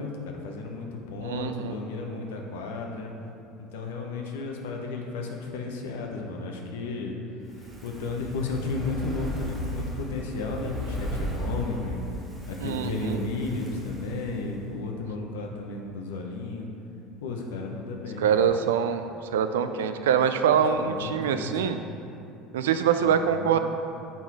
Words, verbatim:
cara, fazendo muito ponto, uhum. domina muito a quadra. Então, realmente, as paradas que ele faz são diferenciadas, mano. Acho que o Thunder, por ser um time muito, muito, muito potencial, né? Chega como, aquele Jalen Williams também, o outro maluco lá também dos olhinhos. Pô, os caras não dá bem. Os caras são. Os caras tão quentes. Cara, mas te falar um time assim, não sei se você vai concordar.